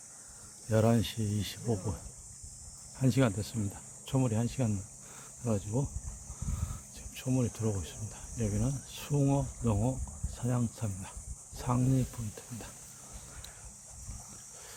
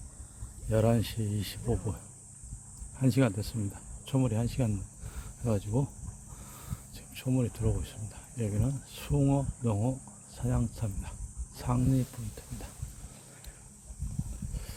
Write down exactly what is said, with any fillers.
열한 시 이십오 분. 한 시간 됐습니다. 초물이 한 시간 해가지고 지금 초물이 들어오고 있습니다. 여기는 숭어, 농어, 사냥터입니다. 상리 포인트입니다.